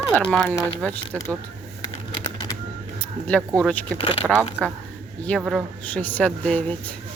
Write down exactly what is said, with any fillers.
Нормально, ось бачите, тут для курочки приправка євро шістдесят дев'ять.